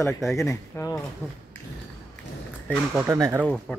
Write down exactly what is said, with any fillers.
लगता है कि नहीं? लेकिन कॉटन है यार वो।